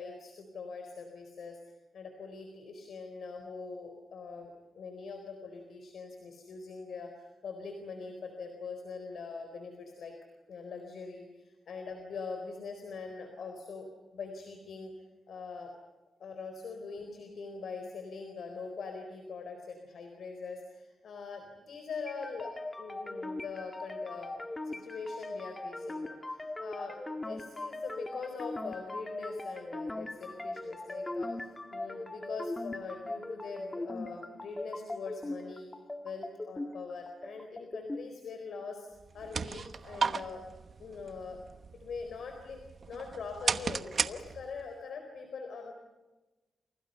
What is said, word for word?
to provide services, and a politician uh, who uh, many of the politicians misusing their public money for their personal uh, benefits like uh, luxury, and a uh, businessman also by cheating. Uh, are also doing cheating by selling uh, low quality products at high prices. Uh, these are all mm, the kind of situation we are facing now. Uh, this is because of uh, greediness and uh, like selfishness, like uh, mm, because uh, due to their uh, greediness towards money, wealth, or power, and in countries where laws are weak and uh, mm, uh, it may not li- not properly enforced, corrupt, corrupt people are